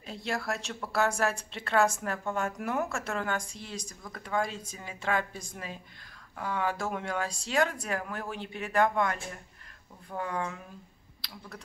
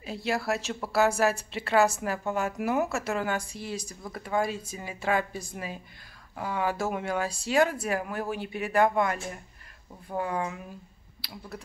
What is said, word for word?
Я хочу показать прекрасное полотно, которое у нас есть в благотворительной трапезной Дома Милосердия. Мы его не передавали в благотворительность